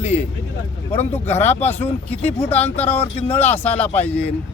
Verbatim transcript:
परंतु घरापासून किती फूट अंतरावरती नळ असायला पाहिजे।